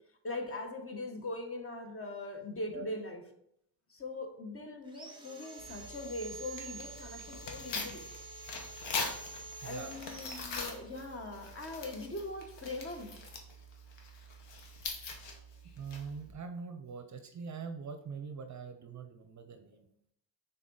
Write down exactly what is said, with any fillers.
like as if it is going in our uh, day-to-day life. So they'll make movie in such a way so we get connected so easily. Yeah. And uh, yeah, I, did you watch Premam? Um, I have not watched. Actually, I have watched maybe, but I do not remember the name.